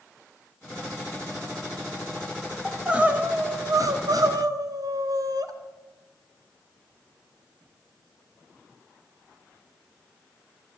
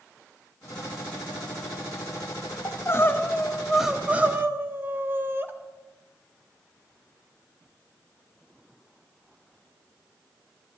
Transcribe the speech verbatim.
(no speech)